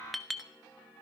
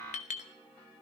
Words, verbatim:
(no speech)